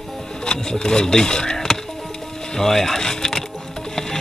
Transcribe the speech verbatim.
Let's look a little deeper. Oh yeah.